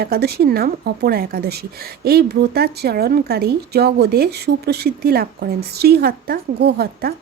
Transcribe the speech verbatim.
একাদশীর নাম অপরা একাদশী। এই ব্রতাচরণকারী জগদে সুপ্রসিদ্ধি লাভ করেন। স্ত্রী হত্যা, গো হত্যা,